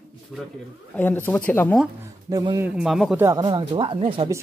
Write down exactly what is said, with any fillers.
Ayan, sobat sila mo. Nang mama ko tayo ka na lang coba. Ano sabi